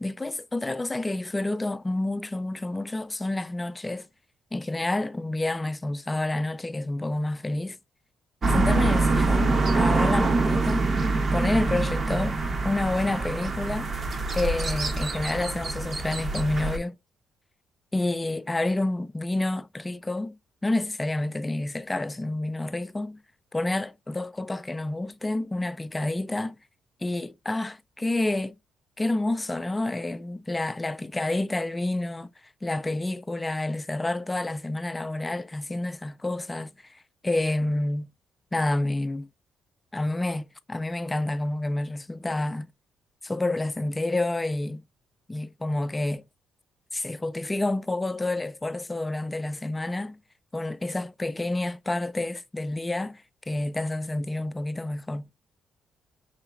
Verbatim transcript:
Después, otra cosa que disfruto mucho, mucho, mucho son las noches. En general, un viernes o un sábado a la noche, que es un poco más feliz. Sentarme en el sillón, agarrar la mantita, poner el proyector, una buena película. Eh, en general hacemos esos planes con mi novio. Y abrir un vino rico, no necesariamente tiene que ser caro, sino un vino rico. Poner dos copas que nos gusten, una picadita y ¡ah! ¡Qué, qué hermoso!, ¿no? Eh, la, la picadita, el vino, la película, el cerrar toda la semana laboral haciendo esas cosas. Em, nada, me, a mí me, a mí me encanta, como que me resulta súper placentero y, y como que se justifica un poco todo el esfuerzo durante la semana con esas pequeñas partes del día que te hacen sentir un poquito mejor.